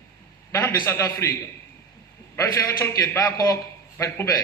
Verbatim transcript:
Baham de South Africa. Ba fe o toket ba ko ba kube.